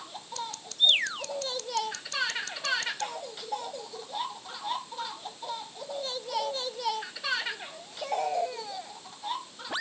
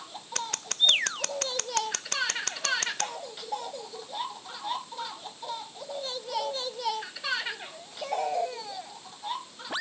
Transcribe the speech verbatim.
(no speech)